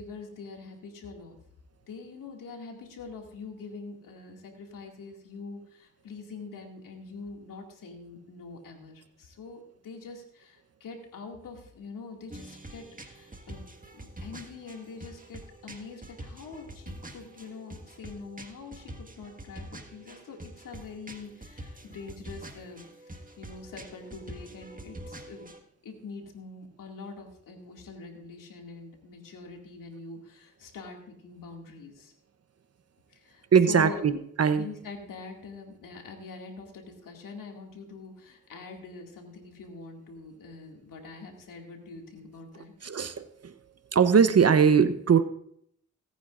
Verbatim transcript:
Beggars, they are habitual of. They, you know, they are habitual of you giving uh, sacrifices, you pleasing them, and you not saying no ever. So they just get out of, you know, they just get uh, angry, and they just get amazed at how she could, you know, say no, how she could not try to please us. So it's a very dangerous, uh, you know, circle to break, and it's uh, it needs mo- a lot of emotional regulation and maturity when you start making boundaries. So, Exactly. I having said that, uh, uh, we are end of the discussion. I want you to add uh, something if you want to uh, what I have said. What do you think about that? obviously I to-